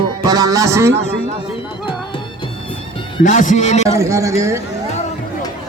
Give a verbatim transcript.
Balan Lasi Lasi ini